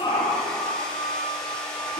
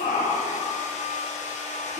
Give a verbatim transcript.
(no speech)